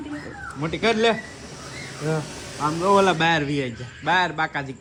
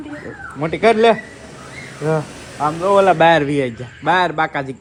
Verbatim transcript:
મોટી કરી લે આમ તો ઓલા બાર વી જાય બાર બાકાજી